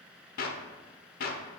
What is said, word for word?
(no speech)